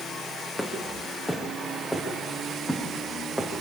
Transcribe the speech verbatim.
(no speech)